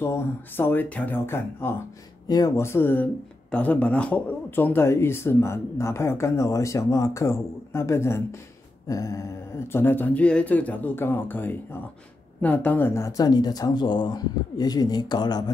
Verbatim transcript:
说稍微调调看啊，因为我是打算把它后装在浴室嘛，哪怕有干扰，我要想办法克服，那变成呃转来转去，哎，这个角度刚好可以啊。那当然了，在你的场所，也许你搞了。